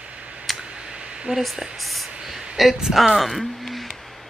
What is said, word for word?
What is this? It's um